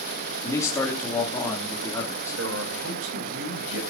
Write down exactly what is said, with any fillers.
And they started to walk on with the others. There are groups of you get